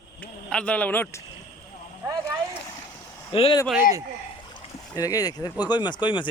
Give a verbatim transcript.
আর ধরা লাগবে নোট এই দেখে এই দেখে কই মাছ কই মাছ